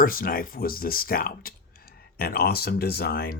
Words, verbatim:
First knife was the Stout, an awesome design